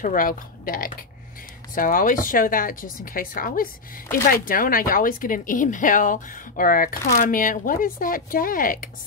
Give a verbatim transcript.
tarot deck. So I always show that just in case. I always, if I don't, I always get an email or a comment. What is that deck?